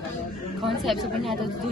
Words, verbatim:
konsep sebenarnya atau